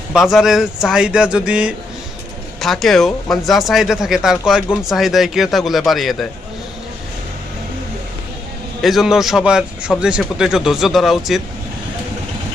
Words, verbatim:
বাজারের চাহিদা যদি থাকেও মানে যা চাহিদা থাকে তার কয়েক গুণ চাহিদা এই ক্রেতাগুলো বাড়িয়ে দেয়। এই জন্য সবার সব জিনিসের প্রতি একটু ধৈর্য ধরা উচিত।